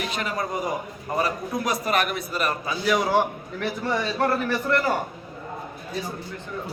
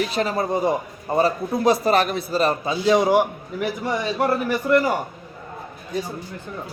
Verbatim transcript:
ವೀಕ್ಷಣೆ ಮಾಡ್ಬೋದು. ಅವರ ಕುಟುಂಬಸ್ಥರು ಆಗಮಿಸಿದ್ದಾರೆ, ಅವ್ರ ತಂದೆಯವರು. ನಿಮ್ಮ ಯಜಮಾ ಯಜಮಾನ್ರು ನಿಮ್ಮ ಹೆಸರೇನು?